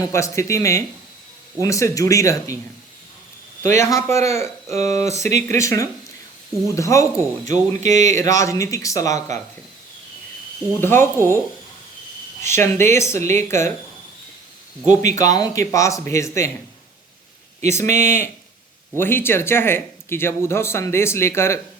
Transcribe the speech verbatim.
उपस्थिति में उनसे जुड़ी रहती हैं। तो यहाँ पर श्री कृष्ण उद्धव को, जो उनके राजनीतिक सलाहकार थे, उद्धव को संदेश लेकर गोपिकाओं के पास भेजते हैं। इसमें वही चर्चा है कि जब उद्धव संदेश लेकर